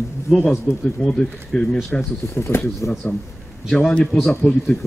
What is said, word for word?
Do Was, do tych młodych mieszkańców, to się zwracam. Działanie poza polityką.